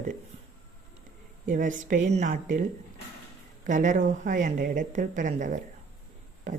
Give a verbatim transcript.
இவர் ஸ்பெயின் நாட்டில் கலரோகா என்ற இடத்தில் பிறந்தவர்.